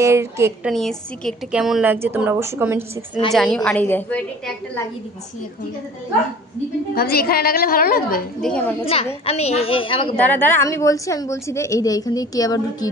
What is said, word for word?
এর কেকটা নিয়ে এসেছি, কেকটা কেমন লাগছে তোমরা অবশ্যই কমেন্ট সেকশনে জানিও। আর এই দেখ ওয়েটিটা একটা লাগিয়ে দিচ্ছি এখন, ভাবছি এখানে লাগালে ভালো লাগবে দেখে আমার কাছে। না আমি আমাকে দাঁড়া দাঁড়া আমি বলছি আমি বলছি দে এই দে এখান থেকে কে আবার ঢুকিয়ে